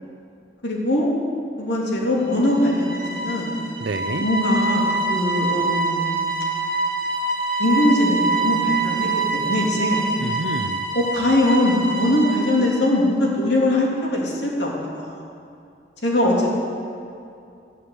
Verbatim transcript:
그리고 두 번째로 언어 관련해서는 네. 뭐가 그 음 인공지능이 너무 발달했기 때문에 이제 음음. 어 과연 언어 관련해서 뭔가 노력을 할 필요가 있을까 우리가. 제가 어제